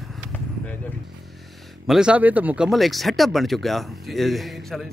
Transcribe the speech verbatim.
मलिक साहब ये तो मुकम्मल एक सेटअप बन चुका है। इंशाल्लाह